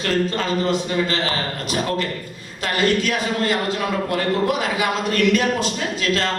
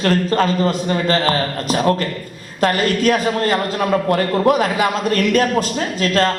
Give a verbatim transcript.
আরেকজন আসছিলাম এটা আচ্ছা ওকে, তাহলে ইতিহাস এবং এই আলোচনা আমরা পরে করবো। তাহলে আমাদের ইন্ডিয়ার প্রশ্নে যেটা